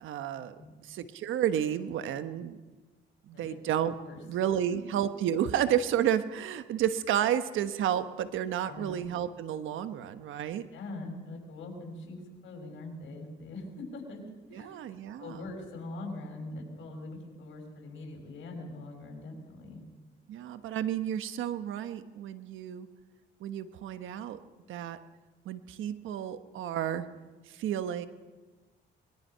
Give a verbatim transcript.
uh, security when they don't really help you. They're sort of disguised as help, but they're not really Yeah. help in the long run, right? They're like a wolf in sheep's clothing, aren't they? If they like Yeah, well, yeah. worse in the long run, and well, they make you feel worse, but immediately and in the long run, definitely. Yeah, but I mean, you're so right when you when you point out that when people are feeling